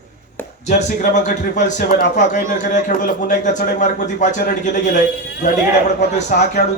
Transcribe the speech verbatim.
Jersey क्रमांक triple सेवन अफा कायनरकर या खेळाडूला पुन्हा एकदा चढाई मार्क वरती पाच रन केले गेले। या ठिकाणी आपण पाहतोय सहा खेळाडू